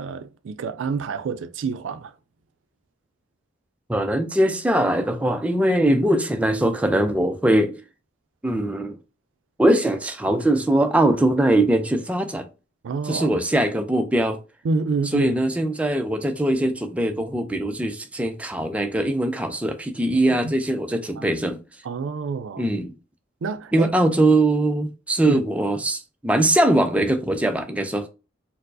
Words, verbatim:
呃一个安排或者计划吗？可能接下来的话，因为目前来说，可能我会，嗯，我也想朝着说澳洲那一边去发展，这是我哦，下一个目标。嗯嗯嗯所以呢，现在我在做一些准备的功夫，比如去先考那个英文考试，P T E 啊，这些我在准备着。哦，嗯，那哎，因为澳洲是嗯我是蛮向往的一个国家吧，应该说。